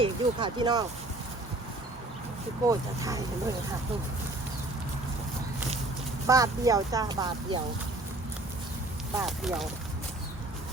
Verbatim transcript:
อยู่ค่ะพี่น้องพี่โก้จะถ่ายกันด้วยค่ะบาทเดียวจ้าบาทเดียวบาทเดียว